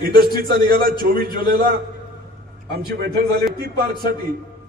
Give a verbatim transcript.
इंडस्ट्रीचा निघाला चोवीस जुलैला आमची बैठक झाली टी पार्क साठी।